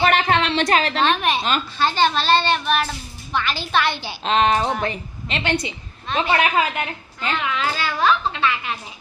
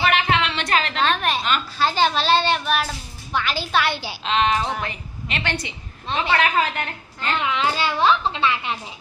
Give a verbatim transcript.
પકોડા ખાવા મજા આવે તમને હા હાદા ભલાને પણ પાણી તો આવી જાય હા ઓ ભાઈ એ પણ છે પકોડા ખાવા તારે હા અરે વો પકોડા ખાધે